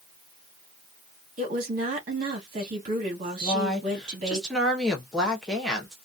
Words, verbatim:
It was not enough that he brooded while Why, she went to bathe. Just an army of black ants.